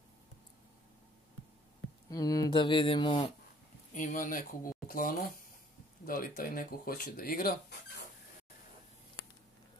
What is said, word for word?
Da vidimo, ima nekog u klanu, da li taj neko hoće da igra.